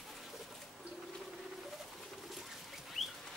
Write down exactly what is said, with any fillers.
(no speech)